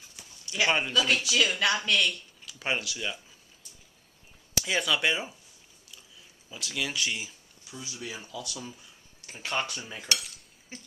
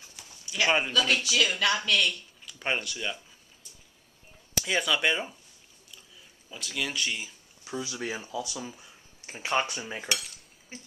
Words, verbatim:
Yeah, look at you, not me. You probably didn't see that. Yeah, it's not bad at all. Once again, she proves to be an awesome concoction maker.